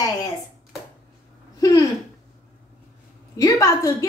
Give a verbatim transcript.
ass. Hmm. You're about to get